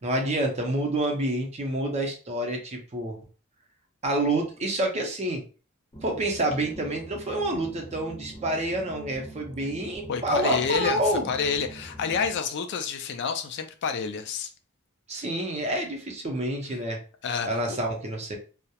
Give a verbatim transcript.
Não adianta, muda o ambiente, muda a história, tipo, a luta. E só que assim, for pensar bem também, não foi uma luta tão dispareia, não. É, foi bem Foi pau a parelha, foi pau. parelha. Aliás, as lutas de final são sempre parelhas. Sim, é dificilmente, né? É, Elas o, são que não sei.